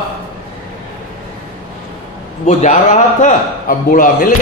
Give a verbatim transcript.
वो जा रहा था, अब बूढ़ा मिल गया।